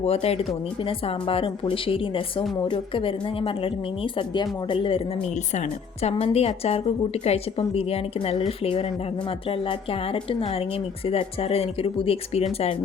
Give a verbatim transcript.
പോകത്തായിട്ട് തോന്നി. പിന്നെ സാമ്പാറും പുളിശ്ശേരിയും രസവും മോരും ഒക്കെ വരുന്ന, ഞാൻ പറഞ്ഞ ഒരു മിനി സദ്യ മോഡലിൽ വരുന്ന മീൽസാണ്. ചമ്മന്തി അച്ചാർക്ക് കൂട്ടി കഴിച്ചപ്പം ബിരിയാണിക്ക് നല്ലൊരു ഫ്ലേവർ ഉണ്ടായിരുന്നു. മാത്രമല്ല ക്യാരറ്റും നാരങ്ങയും മിക്സ് ചെയ്ത് അച്ചാർ എനിക്കൊരു പുതിയ എക്സ്പീരിയൻസ് ആയിരുന്നു.